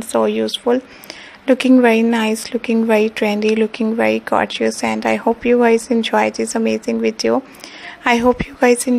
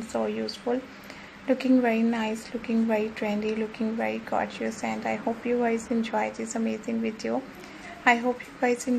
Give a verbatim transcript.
so useful, looking very nice, looking very trendy, looking very gorgeous. And I hope you guys enjoy this amazing video. I hope you guys enjoy